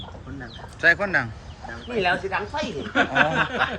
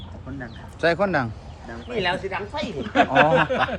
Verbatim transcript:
คนดังใช่คนดังนี่แล้วสิดังไฟอ๋อ